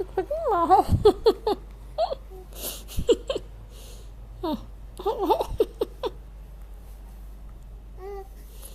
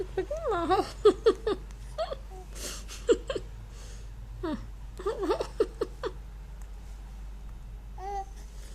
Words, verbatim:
No.